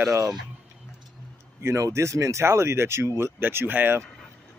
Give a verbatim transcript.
um, you know, this mentality that you that you have